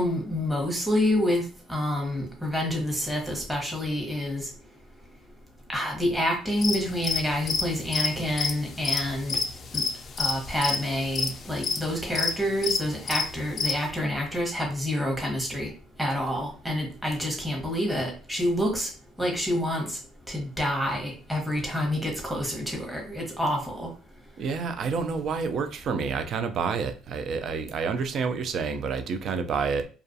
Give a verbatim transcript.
mostly with um, Revenge of the Sith especially is uh, the acting between the guy who plays Anakin and uh, Padme. Like, those characters, those actor, the actor and actress have zero chemistry at all. And it, I just can't believe it. She looks like she wants to die every time he gets closer to her. It's awful. Yeah, I don't know why it works for me. I kind of buy it. I, I I understand what you're saying, but I do kind of buy it.